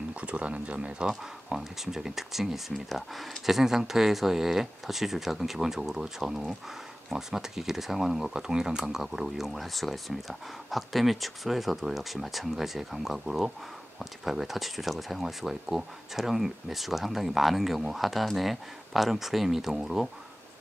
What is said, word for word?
구조라는 점에서 어, 핵심적인 특징이 있습니다. 재생 상태에서의 터치 조작은 기본적으로 전후 어, 스마트 기기를 사용하는 것과 동일한 감각으로 이용을 할 수가 있습니다. 확대 및 축소에서도 역시 마찬가지의 감각으로 어, 디 파이브의 터치 조작을 사용할 수가 있고, 촬영 매수가 상당히 많은 경우 하단의 빠른 프레임 이동으로